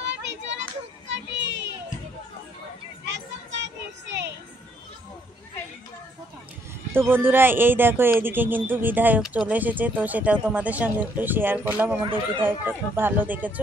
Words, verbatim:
তো বন্ধুরা এই দেখো এদিকে কিন্তু বিধায়ক চলে এসেছে, তো সেটাও তোমাদের সঙ্গে একটু শেয়ার করলাম। আমাদের বিধায়কটা খুব ভালো দেখেছো।